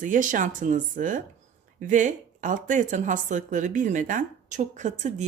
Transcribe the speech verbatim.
yaşantınızı ve altta yatan hastalıkları bilmeden çok katı